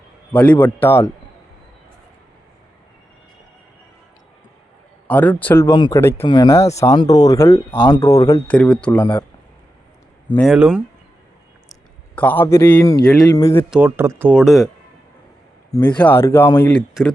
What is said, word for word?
வழிபட்டால் அருட்செல்வம் கிடைக்கும் என சான்றோர்கள் ஆன்றோர்கள் தெரிவித்துள்ளனர். மேலும் காவிரியின் எழில்மிகு தோற்றத்தோடு மிக அருகாமையில் இத்திரு